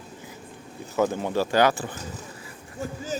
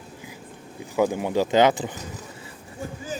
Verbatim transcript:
Підходимо до театру.